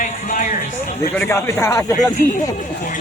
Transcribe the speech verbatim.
Hindi ko nagamit ang agad lang.